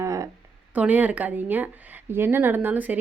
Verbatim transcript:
துணையாக இருக்காதீங்க. என்ன நடந்தாலும் சரி